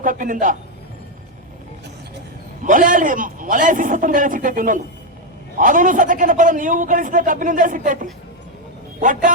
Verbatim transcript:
ಕಬ್ಬಿನಿಂದ ಮಳೆಯಲ್ಲಿ ಮಲಯಾಸಿಸ್ ಅಂತ ಹೇಳಿ ಸಿಗ್ತೈತಿ. ಇನ್ನೊಂದು ಅದನ್ನು ಸತಕಿನ ಪದ ನೀವು ಕಳಿಸಿದ ಕಬ್ಬಿನಿಂದ ಸಿಗ್ತೈತಿ. ಒಟ್ಟ